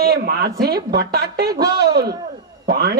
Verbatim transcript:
माझे बटाटे गोल पाणी